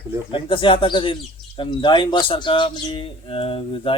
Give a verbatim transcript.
फुलं आपली. कसं आता कधी डाळिंबासारखा म्हणजे